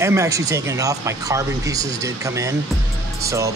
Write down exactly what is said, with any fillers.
I'm actually taking it off. My carbon pieces did come in, so